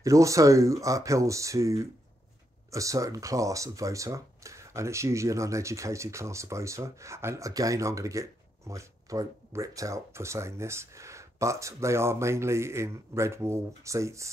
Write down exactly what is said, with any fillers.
It also appeals to a certain class of voter, and it's usually an uneducated class of voter. And again, I'm going to get my throat ripped out for saying this, but they are mainly in red wall seats